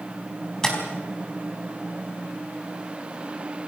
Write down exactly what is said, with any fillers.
(no speech)